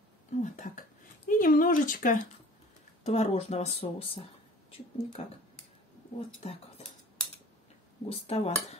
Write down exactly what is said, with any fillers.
Вот так. И немножечко творожного соуса. Чуть никак. Вот так вот. Густовато.